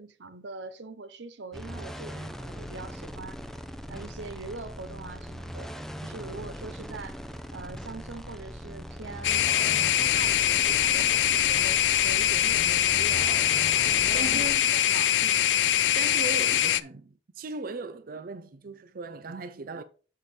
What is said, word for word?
正常的生活需求，因为我自己比较喜欢呃一些娱乐活动啊什么的。就如果说是在呃乡村或者是偏呃但是但是我有一个很，其实我有一个问题，就是说你刚才提到